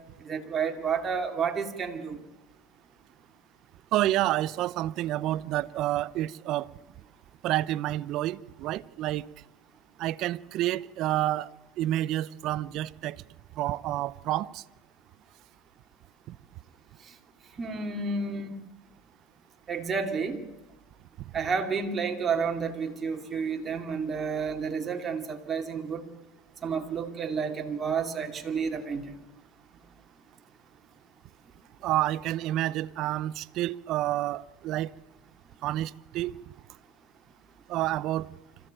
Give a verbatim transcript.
that what what uh, what is can do. Oh yeah, I saw something about that. Uh, it's uh, pretty mind blowing, right? Like I can create uh, images from just text pro- uh, prompts. Hmm. Exactly. I have been playing to around that with you, few of them, and uh, the result and surprising good. Some of look like and was actually the painted. Uh, I can imagine. I'm still uh, like honesty uh, about